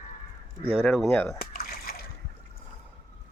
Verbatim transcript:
y abrir la cuñada.